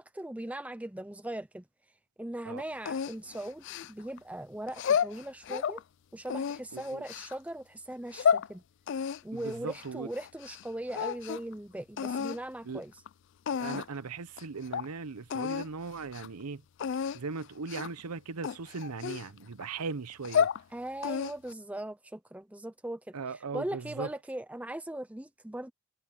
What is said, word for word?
اكتر وبينعنع جدا وصغير كده. النعناع السعودي بيبقى ورقته طويله شويه وشبه تحسها ورق الشجر وتحسها ناشفه كده، وريحته وريحته مش قويه قوي زي الباقي، بس بينعنع كويس. انا انا بحس النعناع السعودي ده ان هو يعني ايه زي ما تقولي عامل شبه كده صوص النعناع، بيبقى حامي شويه. ايوه بالظبط، شكرا، بالظبط هو كده. اه اه بقول لك ايه بقول بالظبط. لك ايه انا عايزه اوريك برضه